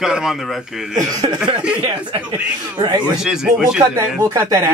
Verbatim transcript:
Got him on the record. Yeah. Yes. Right. Which is it? We'll, Which we'll is cut it, that. Man? We'll cut that out.